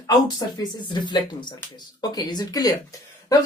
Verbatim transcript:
out surface is reflecting surface. Okay, is it clear?